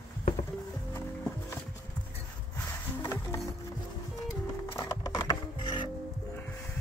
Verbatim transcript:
(no speech)